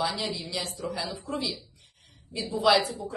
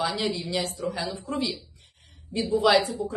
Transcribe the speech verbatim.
рівня естрогену в крові. Відбувається покращення